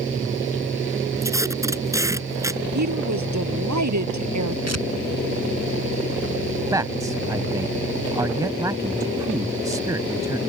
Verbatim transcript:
Peter was delighted to hear. Facts, I think, are yet lacking to prove the spirit returned.